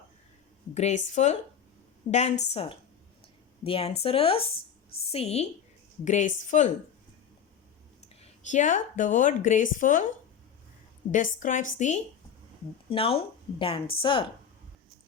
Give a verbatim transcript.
graceful dancer. The answer is C, graceful. Here the word graceful describes the noun dancer.